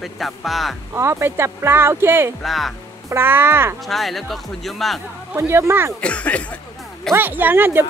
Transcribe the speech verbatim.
ไปจับปลาอ๋อไปจับปลาโอเคปลาปลาใช่แล้วก็คนเยอะมากคนเยอะมากเว้ยอย่างนั้นเดี๋ยว